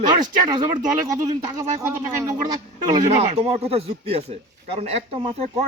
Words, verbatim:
আর status আবার দলে কতদিন টাকা যায়, কত টাকা ইনকাম করে, এগুলো তোমার কথা যুক্তি আছে, কারণ একটা মাথায়